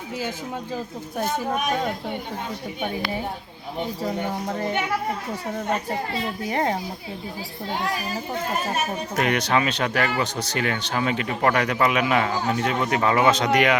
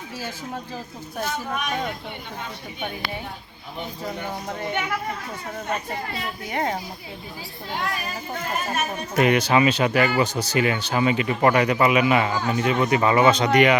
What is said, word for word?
বিয়ের সময় যৌতুক চাইছিল তো যৌতুক দিতে পারি নাই, এই জন্য আমার এক বছরের বাচ্চা খুলে দিয়ে আমাকে ডিভোর্স করে দিয়েছে। স্বামীর সাথে এক বছর ছিলেন, স্বামীকে একটু পটাইতে পারলেন না, আপনি নিজের প্রতি ভালোবাসা দিয়া